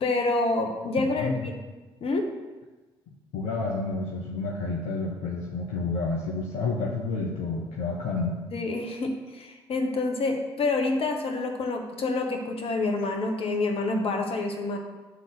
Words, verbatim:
pero ya con el... Jugabas, ¿Mm? jugabas, no, sos una cajita de sorpresas, como que jugabas, te gustaba jugar fútbol y todo, qué bacano. Sí. Entonces, pero ahorita solo con lo, solo lo que escucho de mi hermano, que mi hermano es Barça, yo soy más